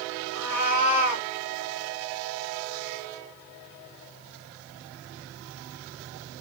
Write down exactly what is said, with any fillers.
(no speech)